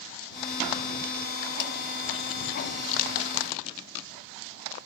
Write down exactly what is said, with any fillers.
(no speech)